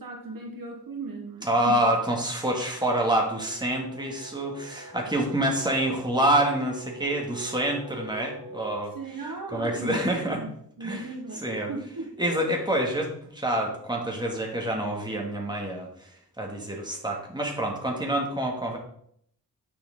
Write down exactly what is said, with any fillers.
está bem pior que os meus, não é? Ah, então se fores fora lá do centro, isso, aquilo começa a enrolar, não sei o quê, do centro, não é? Oh, sim, não. Como é que se diz? Sim. E, pois, já quantas vezes é que eu já não ouvi a minha mãe a, a dizer o sotaque. Mas pronto, continuando com a conversa.